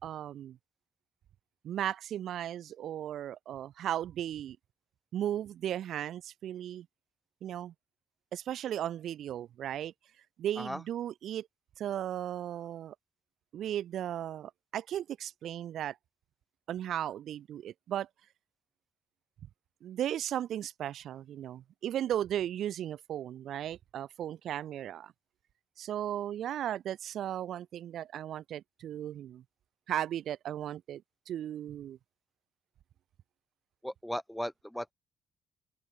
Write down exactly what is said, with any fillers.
um, maximize or uh, how they move their hands freely, you know, especially on video, right? They Uh-huh. do it uh, with, uh, I can't explain that on how they do it, but there is something special, you know, even though they're using a phone, right? A phone camera. So yeah, that's uh, one thing that I wanted to, you know, hobby that I wanted to. What what what what